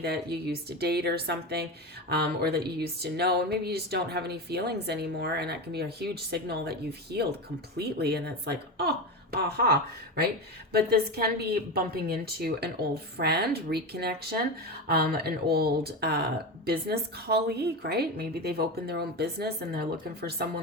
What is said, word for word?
that you used to date or something, um, or that you used to know, and maybe you just don't have any feelings anymore, and that can be a huge signal that you've healed completely, and it's like, oh, aha, right? But this can be bumping into an old friend, reconnection, um, an old uh, business colleague, right? Maybe they've opened their own business and they're looking for someone